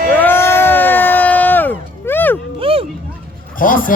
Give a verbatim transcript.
ขอ